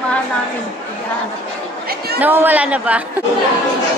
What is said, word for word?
Mahal namin. Nawawala na ba?